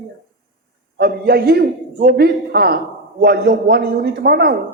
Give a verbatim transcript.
अब यही जो भी था वह वन यूनिट माना हूं।